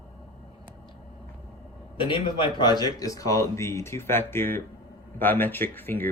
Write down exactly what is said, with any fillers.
The name of my project is called the two-factor biometric finger